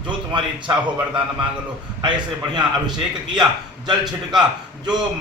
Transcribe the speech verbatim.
जो तुम्हारी इच्छा हो वरदान मांग लो। ऐसे बढ़िया अभिषेक किया, जल छिटका, जो